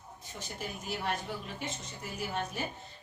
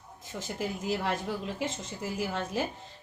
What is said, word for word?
সর্ষে তেল দিয়ে ভাজবো ওগুলোকে। সর্ষে তেল দিয়ে ভাজলে